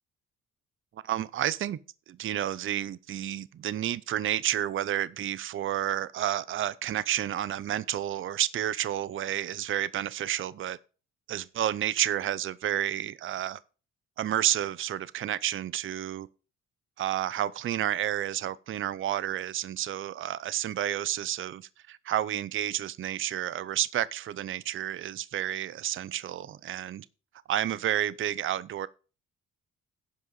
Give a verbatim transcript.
Um, I think, you know, the the the need for nature, whether it be for a, a connection on a mental or spiritual way, is very beneficial. But as well, nature has a very uh, immersive sort of connection to uh, how clean our air is, how clean our water is, and so uh, a symbiosis of how we engage with nature, a respect for the nature is very essential. And I'm a very big outdoor